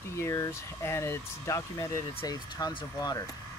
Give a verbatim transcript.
years, and it's documented it saves tons of water.